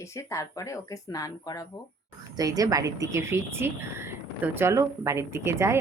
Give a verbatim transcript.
এসে তারপরে ওকে স্নান করাবো। তো এই যে বাড়ির দিকে ফিরছি, তো চলো বাড়ির দিকে যাই।